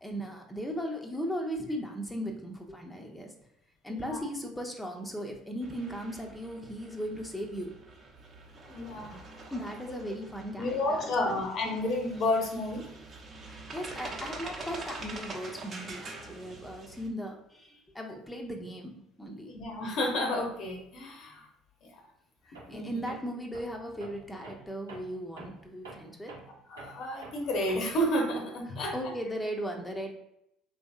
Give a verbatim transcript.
And uh, they will al- you will always be dancing with Kung Fu Panda, I guess. And plus, Yeah, he's super strong, so if anything comes at you, he is going to save you. yeah. That is a very fun You character watched as well. uh, Angry Birds movie? Yes, I, I have not watched the Angry Birds movie actually. I've uh, seen the, I've played the game only. Yeah. Okay. Yeah. In, in that movie, do you have a favorite character who you want to be friends with? Uh, I think red. Okay, the red one, the red.